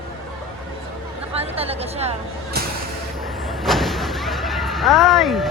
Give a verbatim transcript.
Nakaano talaga siya. Ay!